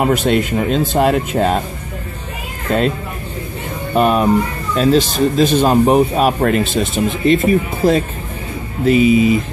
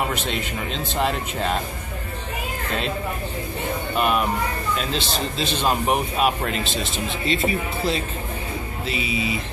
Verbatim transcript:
conversation or inside a chat, okay, um, and this this is on both operating systems. If you click the